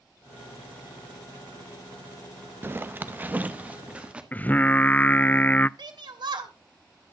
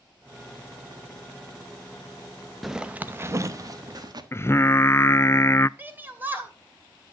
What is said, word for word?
Hmm.